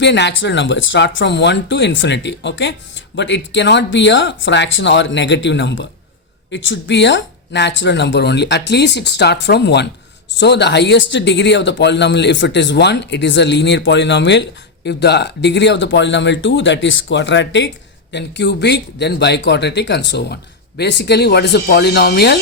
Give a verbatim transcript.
be a natural number. It starts from one to infinity, okay, but it cannot be a fraction or negative number. It should be a natural number only. At least it starts from one. So the highest degree of the polynomial, if it is one, it is a linear polynomial. If the degree of the polynomial two, that is quadratic, then cubic, then biquadratic, and so on. Basically, what is a polynomial?